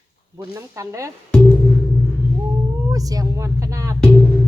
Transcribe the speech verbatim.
บุญน้ำกันเด้ออู้เสียงมวนขนาด